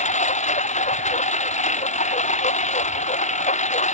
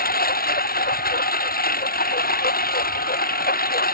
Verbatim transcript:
(no speech)